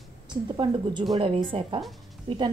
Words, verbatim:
చింతపండు గుజ్జు కూడా వేశాక వీటన్ని